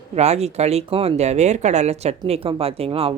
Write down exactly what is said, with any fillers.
ராகி களிக்கும் அந்த வேர்க்கடலை சட்னிக்கும் பார்த்திங்களா